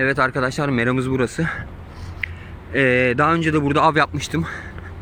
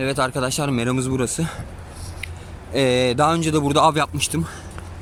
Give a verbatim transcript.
Evet arkadaşlar, meramız burası. Ee, daha önce de burada av yapmıştım.